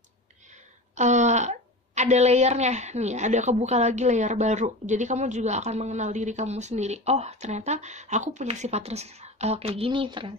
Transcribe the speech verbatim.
uh, ada layernya nih, ada kebuka lagi layer baru. Jadi kamu juga akan mengenal diri kamu sendiri. Oh, ternyata aku punya sifat res- uh, kayak gini. Ternyata